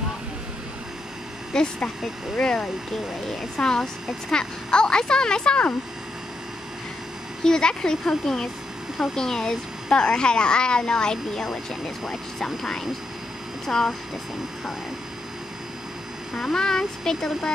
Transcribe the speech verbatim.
This stuff is really gooey. It's almost, it's kind of, oh, I saw him, I saw him. He was actually poking his, poking his butt or head out. I have no idea which end is which sometimes. It's all the same color. Come on, spit little butt.